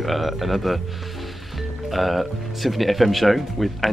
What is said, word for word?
Uh, another uh, Symphony F M show with